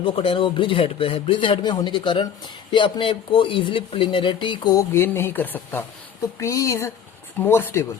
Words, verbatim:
वो कटेनर वो bridge head पे है। ब्रिज हेड में होने के कारण ये अपने को इजीली प्लेनरिटी को गेन नहीं कर सकता। तो पी इज मोर स्टेबल।